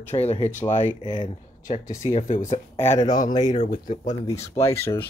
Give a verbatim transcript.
trailer hitch light and check to see if it was added on later with the, one of these splicers.